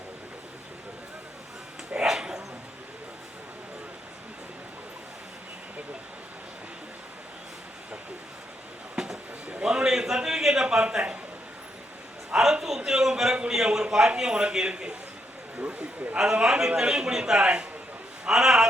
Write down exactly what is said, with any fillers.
உன்னுடைய சர்டிபிகேட்டை பார்த்தேன். அரசு உத்தியோகம் பெறக்கூடிய ஒரு பாக்கியம் உனக்கு இருக்கு. அதை வாங்கி தெளிவுபடுத்தாரேன். ஆனா